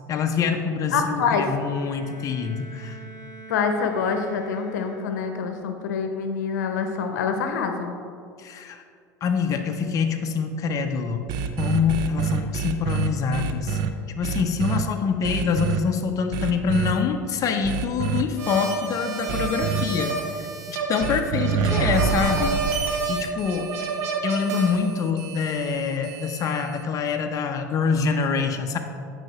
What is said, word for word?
Elas vieram pro Brasil, eu queria Rapaz, muito ter ido. faz eu gosto, já tem um tempo, né, que elas estão por aí, menina, elas são, elas arrasam. Amiga, eu fiquei, tipo assim, incrédulo. Como elas são sincronizadas. Tipo assim, se uma solta um peido, as outras vão soltando também pra não sair do, do enfoque da, da coreografia. De tão perfeito que é, sabe? E, tipo, eu lembro muito é, dessa, daquela era da Girls' Generation, sabe?